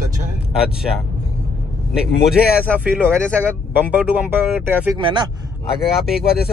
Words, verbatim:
अच्छा है। अच्छा नहीं, मुझे ऐसा फील होगा जैसे अगर बम्पर टू बम्पर ट्रैफिक में ना, अगर आप एक बार जैसे